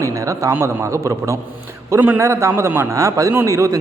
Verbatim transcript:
மணி நேரம் தாமதமாக புறப்படும். ஒரு மணி நேரம் தாமதமானால் பதினொன்று இருபத்தஞ்சு